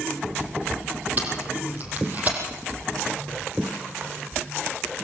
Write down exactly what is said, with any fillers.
(no speech)